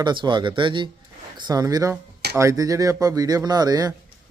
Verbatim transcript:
ਤੁਹਾਡਾ ਸਵਾਗਤ ਹੈ ਜੀ ਕਿਸਾਨ ਵੀਰੋ। ਅੱਜ ਦੇ ਜਿਹੜੇ ਆਪਾਂ ਵੀਡੀਓ ਬਣਾ ਰਹੇ ਆ